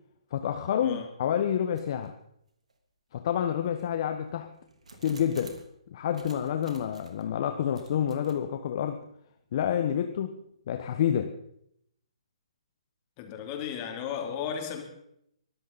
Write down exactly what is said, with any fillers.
فتاخروا حوالي ربع ساعه، فطبعا الربع ساعه دي عدت تحت كتير جدا، لحد ما نزل ما لما لقوا نفسهم ونزلوا كوكب الارض لقى ان بنته بقت حفيده. الدرجه دي يعني هو وهو لسه